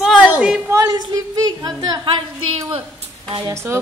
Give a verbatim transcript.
Paul, see Paul is sleeping after hard day work. Ah, you're so